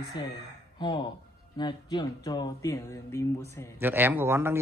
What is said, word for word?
xe họ nhà trường cho tiền đi mua xe. Được em của con đang đi